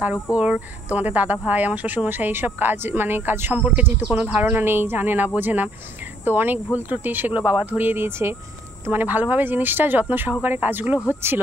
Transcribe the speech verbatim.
তার উপর তোমাদের দাদা ভাই আমার শ্বশুরমশাই এইসব কাজ মানে কাজ সম্পর্কে যেহেতু কোনো ধারণা নেই, জানে না, বোঝে না, তো অনেক ভুল ত্রুটি সেগুলো বাবা ধরিয়ে দিয়েছে। তো মানে ভালোভাবে জিনিসটা যত্ন সহকারে কাজগুলো হচ্ছিল।